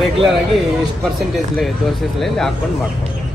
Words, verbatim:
regular ಆಗಿ ಎಷ್ಟು percentage ದೋಸೆಸ್ಗಳಲ್ಲಿ ಹಾಕೊಂಡು ಮಾಡ್ಕೊಂಡು